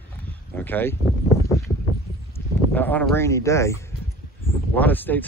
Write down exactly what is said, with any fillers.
Okay. Now, on a rainy day, a lot of states